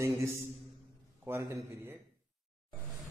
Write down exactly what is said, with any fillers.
during this quarantine period.